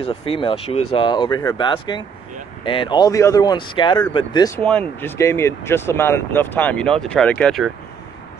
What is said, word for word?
is a female. She was uh, over here basking, yeah. And all the other ones scattered, but this one just gave me a, just amount of, enough time, you know, to try to catch her.